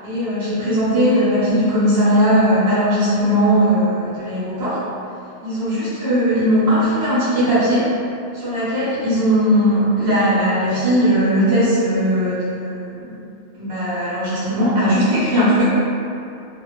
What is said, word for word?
Et heu, j'ai présenté le papier du commissariat, heu, à l'enregistrement, heu, de l'aéroport. Ils ont juste, heu, ils m'ont imprimé un ticket papier sur laquelle ils ont la la la fille, heu, l'hôtesse, heu, de, mmh, bah, à l'enregistrement a juste écrit un truc